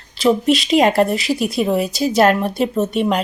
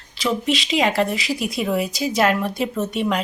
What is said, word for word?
চব্বিশটি একাদশী তিথি রয়েছে, যার মধ্যে প্রতি মাসে